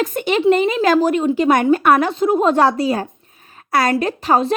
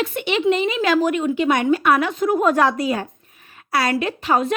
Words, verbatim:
एक से एक नई नई मेमोरी उनके माइंड में आना शुरू हो जाती है। And thousand